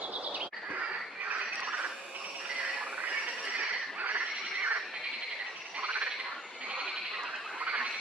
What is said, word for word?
(no speech)